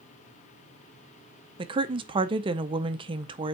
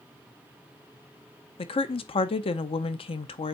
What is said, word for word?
The curtains parted and a woman came toward